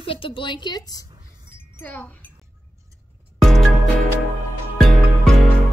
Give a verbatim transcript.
With the blankets. Yeah.